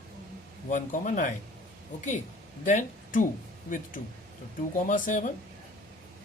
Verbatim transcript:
one comma nine. Okay, then two with two. So two comma seven,